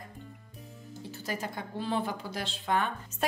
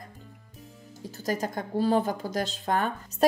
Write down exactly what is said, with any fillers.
I tutaj taka gumowa podeszwa. Z